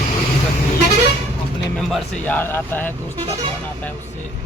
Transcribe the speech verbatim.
अपने मेंबर से यार आता है, दोस्त का फोन आता है, उससे